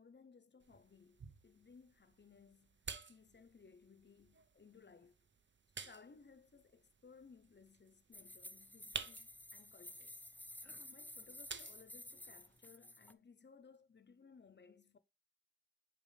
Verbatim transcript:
more than just a hobby. It brings happiness, peace and creativity into life. Traveling helps us explore new places, nature, history and culture. While photography allows us to capture and preserve those beautiful moments for